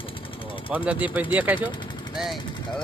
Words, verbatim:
પંદર દી પછી દેખાય છો નહીં.